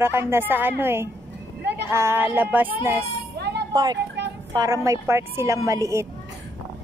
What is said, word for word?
Parang nasa ano eh, uh, labas na park. Parang may park silang maliit.